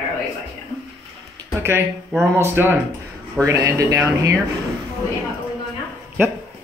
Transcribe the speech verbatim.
early, but yeah. Okay, we're almost done. We're gonna end it down here. Are we going out? Yep.